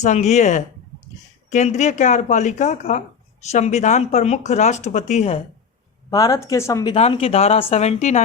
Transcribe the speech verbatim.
संघीय है। केंद्रीय कार्यपालिका का संविधान पर मुख्य राष्ट्रपति है। भारत के संविधान की धारा उन्यासी